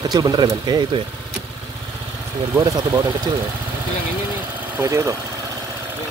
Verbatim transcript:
Kecil bener ya Ben? Kayaknya itu ya. Sehingga gue ada satu baut yang kecil ya. Itu yang ini nih. Yang kecil tuh.